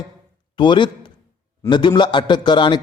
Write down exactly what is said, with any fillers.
त्वरित नदीमला अटक करा आणि